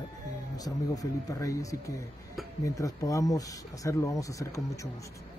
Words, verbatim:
nuestro amigo Felipe Reyes, y que mientras podamos hacerlo, vamos a hacer con mucho gusto.